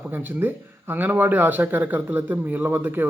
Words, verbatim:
అప్పగించింది. అంగన్వాడీ ఆశా కార్యకర్తలు అయితే మీ ఇళ్ల వద్దకే